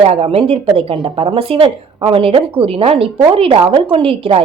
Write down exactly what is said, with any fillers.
அமைந்திருப்பதை கண்ட பரமசிவன் அவனிடம் கூறினார், நீ போரிட அவள் கொண்டிருக்கிறாய்,